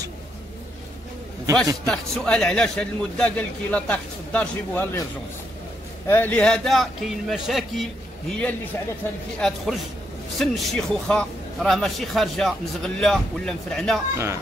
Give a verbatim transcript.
فاش طاحت سؤال علاش هذه المده قال لك الا طاحت في الدار جيبوها ليرجونس. آه لهذا كاين مشاكل هي اللي جعلت هذه الفئه تخرج. سن الشيخوخه راه ماشي خارجه مزغله ولا مفرعنه،